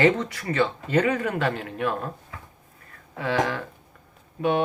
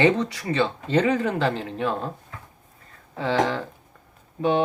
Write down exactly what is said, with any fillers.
외부 충격, 예를 들은다면은요, 어, 뭐